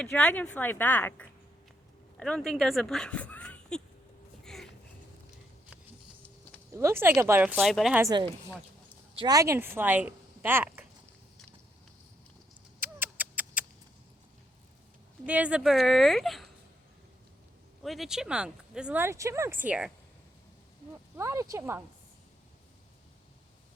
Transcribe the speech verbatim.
A dragonfly back. I don't think that's a butterfly. It looks like a butterfly, but it has a dragonfly back. There's the bird with the chipmunk. There's a lot of chipmunks here. A lot of chipmunks.